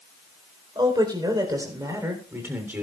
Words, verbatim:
Oh, but you know that doesn't matter, returned Judy.